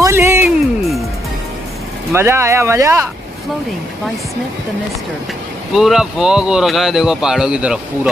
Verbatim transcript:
Bowling मजा आया मजा। पूरा फॉग हो रखा है देखो पहाड़ों की तरफ पूरा।